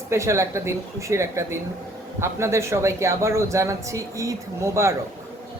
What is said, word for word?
Special একটা দিন, খুশির একটা দিন। আপনাদের সবাইকে আবারও জানাচ্ছি ঈদ মোবারক।